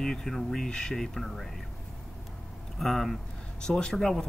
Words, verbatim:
you can reshape an array. Um, so let's start out with